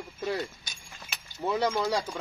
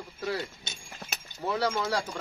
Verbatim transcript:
Mola mola